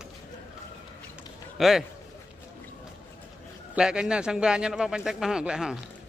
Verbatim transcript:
ơi lẹ cái nào sang ba nha nó bóc bánh tách bao hả lẹ hả